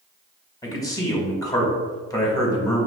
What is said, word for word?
I could see only Carter, but I heard the murmur.